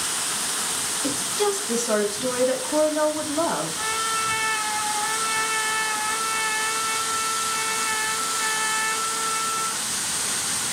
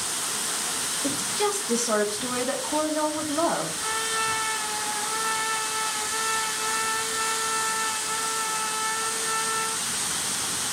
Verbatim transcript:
It's just the sort of story that Coronel would love.